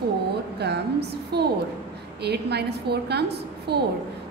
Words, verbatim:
four comes four. eight minus four comes four.